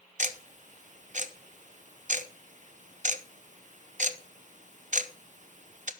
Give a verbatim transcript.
(no speech)